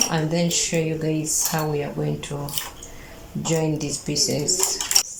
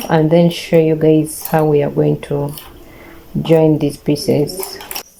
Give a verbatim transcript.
and then show you guys how we are going to join these pieces.